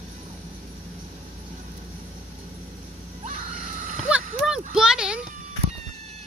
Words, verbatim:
What? Wrong button!